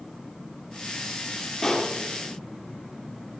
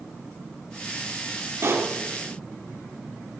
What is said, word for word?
(no speech)